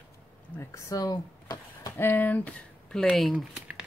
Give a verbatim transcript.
like so, and playing